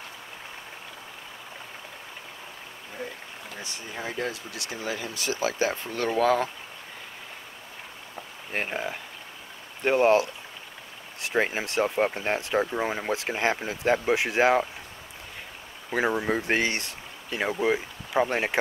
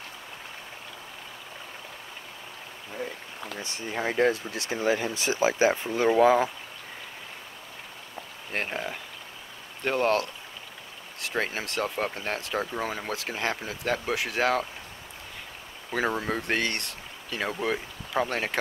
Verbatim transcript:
Alright, I'm going to see how he does. We're just going to let him sit like that for a little while. Then uh, they'll all straighten themselves up and that and start growing. And what's going to happen if that bush is out, we're going to remove these, you know, probably in a couple